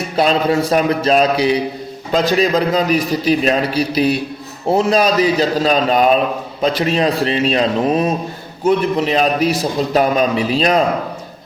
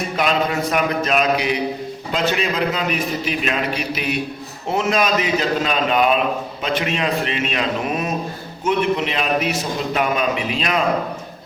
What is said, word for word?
ਕਾਨਫਰੰਸਾਂ ਵਿੱਚ ਜਾ ਕੇ ਪਛੜੇ ਵਰਗਾਂ ਦੀ ਸਥਿਤੀ ਬਿਆਨ ਕੀਤੀ। ਉਹਨਾਂ ਦੇ ਯਤਨਾਂ ਨਾਲ ਪਛੜੀਆਂ ਸ਼੍ਰੇਣੀਆਂ ਨੂੰ ਕੁਝ ਬੁਨਿਆਦੀ ਸਫਲਤਾਵਾਂ ਮਿਲੀਆਂ